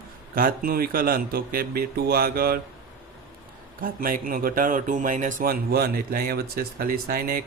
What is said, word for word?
ઘાતનું વિકલન તો કે બે ટુ આગળ, ઘાતમાં એકનો ઘટાડો ટુ માઇનસ વન વન એટલે અહીંયા વધશે ખાલી સાઇન એક્સ